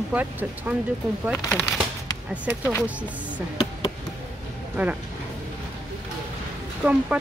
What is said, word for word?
Compote, trente-deux compotes à sept euros six. Voilà. Compote.